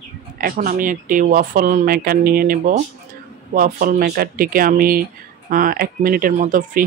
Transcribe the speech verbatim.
এখন আমি একটি ওয়াফল মেকার নিয়ে নেব। ওয়াফল মেকারটিকে আমি এক মিনিটের মতো ফ্রি